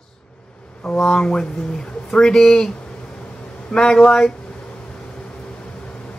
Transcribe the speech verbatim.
along with the three D Maglite.